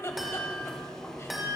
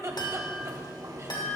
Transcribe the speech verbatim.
(no speech)